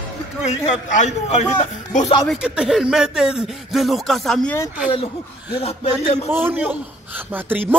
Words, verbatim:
Ay, no, Margarita, vos sabés que este es el mes de, de los casamientos, de los, de las matrimonios. Matrimonio.